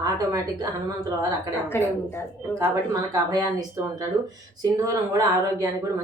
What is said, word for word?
ఆటోమేటిక్గా హనుమంతుల వారు అక్కడే అక్కడే ఉంటారు కాబట్టి మనకు అభయాన్ని ఇస్తూ ఉంటాడు. సింధూరం కూడా ఆరోగ్యానికి కూడా